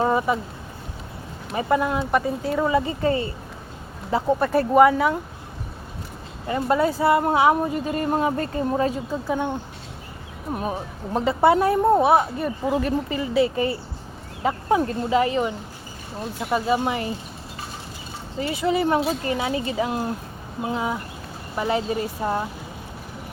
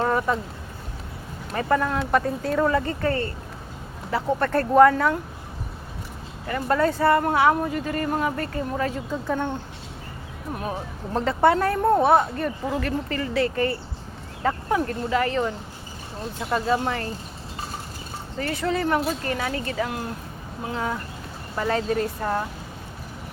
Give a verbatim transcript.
Or tag may panang patintiro lagi kay dako pa kay guwanang. Kanang balay sa mga amo jud diri mga bay kay mura jud kag kanang magdakpanay mo, wa gyud puro gid mo pilde kay dakpan gid mo dayon tungod sa kagamay. So usually manggod kay nani gid ang mga balay diri sa